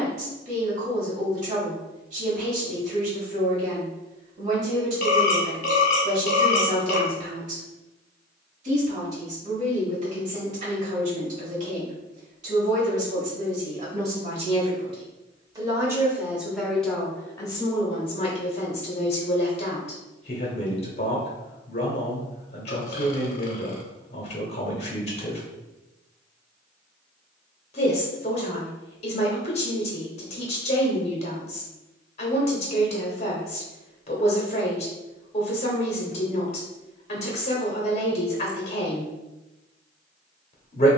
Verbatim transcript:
But, being the cause of all the trouble, she impatiently threw to the floor again, and went over to the window bench, where she threw herself down to pout. These parties were really with the consent and encouragement of the king, to avoid the responsibility of not inviting everybody. The larger affairs were very dull, and smaller ones might give offence to those who were left out. He had merely to bark, run on, and jump through an inn window after a comic fugitive. This, thought I, is my opportunity to teach Jane a new dance. I wanted to go to her first, but was afraid, or for some reason did not, and took several other ladies as they came.